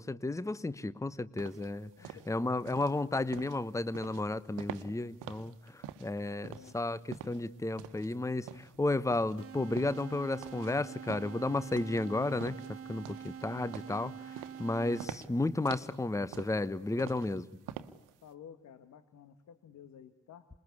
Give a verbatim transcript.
Com certeza, e vou sentir, com certeza. É, é, uma, é uma vontade minha, uma vontade da minha namorada também um dia, então é só questão de tempo aí, mas... Ô, Evaldo, pô, brigadão por essa conversa, cara. Eu vou dar uma saidinha agora, né, que tá ficando um pouquinho tarde e tal, mas muito massa essa conversa, velho. Brigadão mesmo. Falou, cara, bacana. Fica com Deus aí, tá?